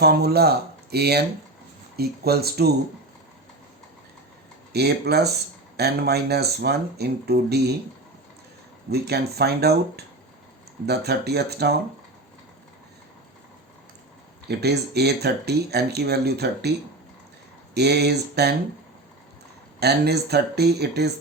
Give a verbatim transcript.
formula an equals to a plus n minus one into d. We can find out the thirtieth term. It is a thirty, n की value thirty, a is ten, n is thirty, it is